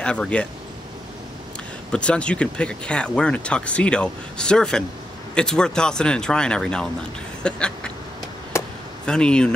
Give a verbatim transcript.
ever get. But since you can pick a cat wearing a tuxedo surfing, it's worth tossing in and trying every now and then. If any of you know